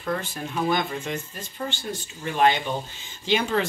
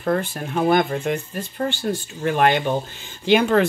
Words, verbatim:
person. However, this, this person's reliable. The Emperor